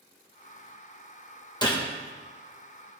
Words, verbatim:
(no speech)